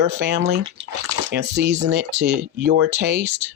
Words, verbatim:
your family and season it to your taste.